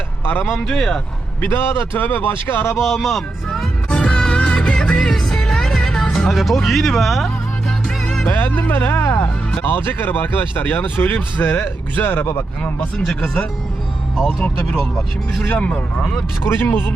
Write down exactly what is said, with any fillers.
aramam diyor ya. Bir daha da tövbe başka araba almam. Aga çok iyiydi be. Beğendim ben ha. Alacak araba arkadaşlar. Yani söyleyeyim sizlere. Güzel araba bak. Hemen basınca gaza altı nokta bir oldu bak. Şimdi düşüreceğim ben onu. Anladın mı? Psikolojim bozuldu.